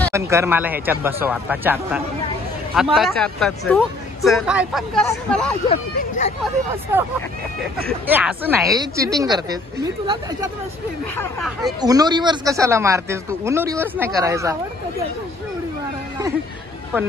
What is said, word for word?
पण कर मला ह्याच्यात बसव आताच्या आता आताच्या आताच काय पण करा मला जंपिंग जॅक मध्ये बसव. ए असं नाही चिटिंग करतेस मी तुला त्याच्यात बसवीन. उनो रिव्हर्स कशाला मारतेस तू? उनो रिव्हर्स नाही करायचा. पण